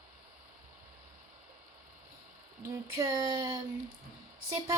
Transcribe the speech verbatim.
Donc, euh, c'est pas